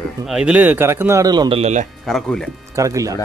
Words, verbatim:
ഇതില് കറക്കുന്ന ആടുകളുണ്ടല്ലോ അല്ലേ? കറക്കൂല, കറക്കില്ല.